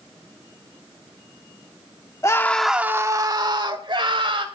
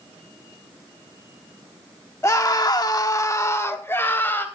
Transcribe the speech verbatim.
(no speech)